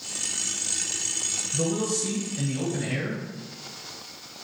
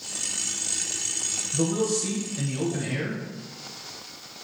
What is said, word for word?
The little seat in the open air